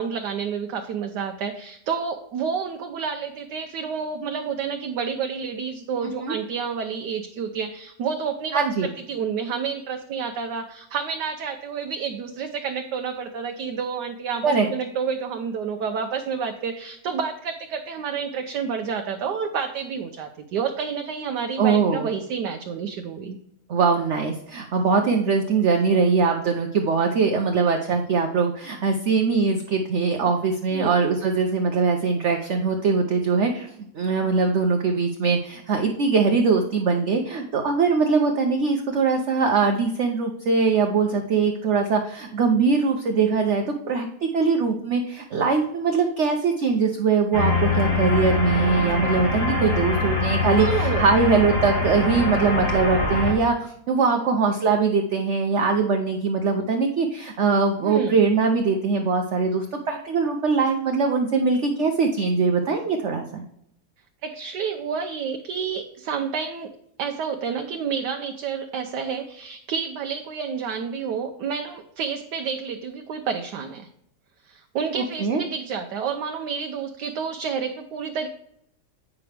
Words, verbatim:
Round लगाने में भी काफ़ी मज़ा आता है। तो वो उनको बुला लेते थे, फिर वो मतलब होता है ना कि बड़ी-बड़ी लेडीज़ तो हुँ, जो हुँ। आंटियाँ वाली एज की होती हैं, वो तो अपनी हाँ बात जी। करती थी, उनमें हमें इंटरेस्ट नहीं आता था। हमें ना चाहते हुए भी एक-दूसरे से कनेक्ट होना पड़ता था कि दो आंटियाँ आपस में करेक्ट। कनेक्ट हो गई, तो हम दोनों को अब आपस में बात करें। तो बात करते-करते हमारा इंटरेक्शन बढ़ जाता था और बातें भी हो जाती थी और कहीं न कहीं हमारी वाइब ना ओह! वहीं से ही मैच होनी शुरू हुई। Wow nice. अ, बहुत ही इंटरेस्टिंग जर्नी रही है आप दोनों की। बहुत ही अ, मतलब अच्छा कि आप लोग अ, सेम ही एज के थे ऑफिस में हुँ, और उस वजह से मतलब ऐसे इंटरेक्शन होते होते जो है अ, मतलब दोनों के बीच में हाँ, इतनी गहरी दोस्ती बन गई। तो अगर मतलब होता है ना कि इसको थोड़ा सा डिसेंट रूप से या बोल सकते हैं एक थोड़ा सा गंभीर रूप से देखा जाए तो प्रैक्टिकली रूप में लाइफ में मतलब कैसे चेंजेस हुए वो आपको क्या करियर में या मतलब होता है ना कि कोई दोस्त होते हैं खाली हाँ। हाय हेलो तक ही मतलब मतलब रखते हैं या वो आपको हौसला भी देते हैं या आगे बढ़ने की मतलब होता है ना कि अ, वो हुँ। प्रेरणा भी देते हैं बहुत सारे दोस्तों प्रैक्टिकल रूप में लाइफ मतलब उनसे मिलके कैसे चेंज हुई बताएंगे थोड़ा सा? एक्चुअली हुआ ये कि सम टाइम ऐसा होता है ना कि मेरा नेचर ऐसा है कि भले कोई अनजान भी हो, मैं ना फेस पे देख लेती हूँ कि कोई परेशान है। उनके फेस ओके। पे दिख जाता है और मानो मेरी दोस्त के तो चेहरे पे पूरी तरीके